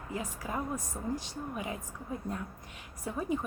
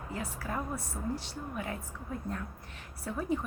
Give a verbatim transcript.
яскравого сонячного грецького дня. Сьогодні